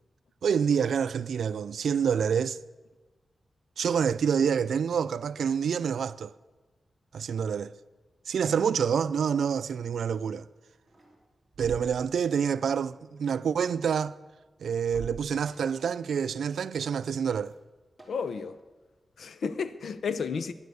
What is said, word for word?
Hoy en día acá en Argentina con cien dólares, yo con el estilo de vida que tengo, capaz que en un día me los gasto a cien dólares. Sin hacer mucho, ¿no? No, no haciendo ninguna locura. Pero me levanté, tenía que pagar una cuenta, eh, le puse nafta al tanque, llené el tanque, ya me gasté cien dólares. Obvio. Eso, y ni si-